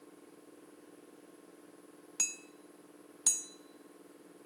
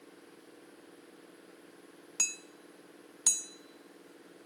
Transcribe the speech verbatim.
(no speech)